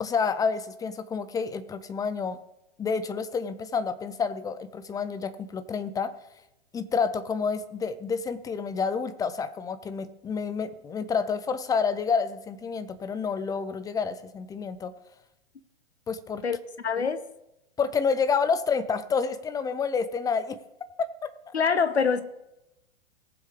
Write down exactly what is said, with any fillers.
O sea, a veces pienso como que el próximo año, de hecho lo estoy empezando a pensar, digo, el próximo año ya cumplo treinta y trato como de, de- de sentirme ya adulta, o sea, como que me, me, me, me trato de forzar a llegar a ese sentimiento, pero no logro llegar a ese sentimiento, pues Pero, porque, ¿sabes? porque no he llegado a los treinta, entonces que no me moleste nadie. Claro, pero